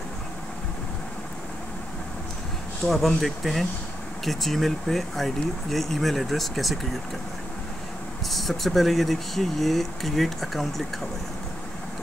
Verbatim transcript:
तो अब हम देखते हैं कि जीमेल पे आईडी या ईमेल एड्रेस कैसे क्रिएट करना है। सबसे पहले ये देखिए, ये क्रिएट अकाउंट लिखा हुआ है यहाँ पर।